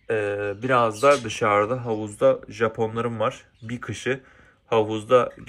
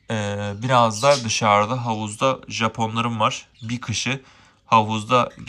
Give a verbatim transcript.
Ee, biraz da dışarıda havuzda Japonlarım var. Bir kışı havuzda